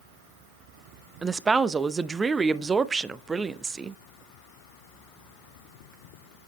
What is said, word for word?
An espousal is a dreary absorption of brilliancy.